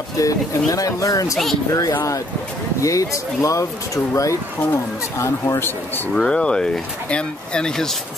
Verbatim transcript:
And then I learned something very odd. Yeats loved to write poems on horses. Really? And and his